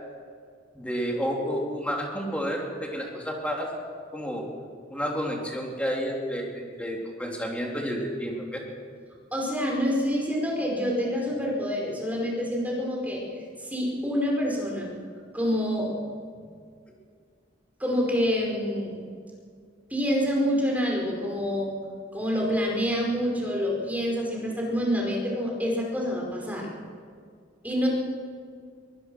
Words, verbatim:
de, o, o, o más con poder de que las cosas pasen, como una conexión que hay entre, entre tus pensamientos y el destino, ¿ok? O sea, no estoy diciendo que yo tenga superpoderes, solamente siento como que si una persona como, como que mm, piensa mucho en algo, como, como lo planea mucho, lo piensa, siempre está como en la mente, como esa cosa va a pasar. Y no